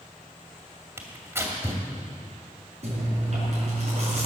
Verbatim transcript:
(no speech)